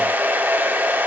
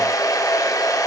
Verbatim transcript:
(no speech)